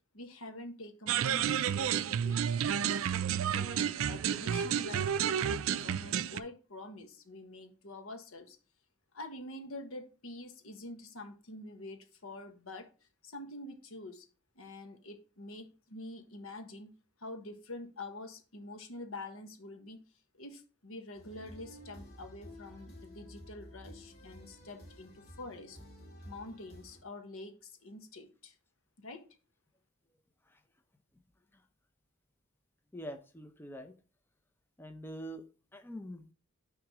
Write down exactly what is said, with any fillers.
We haven't taken much time to really appreciate them. Uh, maybe some life reminds us of the quiet promise we make to ourselves. A reminder that peace isn't something we wait for, but something we choose. And it makes me imagine how different our s- emotional balance will be if we regularly stepped away from the digital rush and stepped into forest, mountains, or lakes instead. Right? Yeah, absolutely right. And uh,